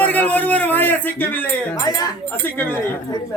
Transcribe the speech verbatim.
ஒருவர் வாய் அசைக்கவில்லை, வாய் அசைக்கவில்லை.